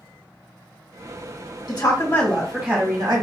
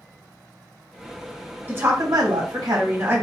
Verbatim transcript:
To talk of my love for Katerina, I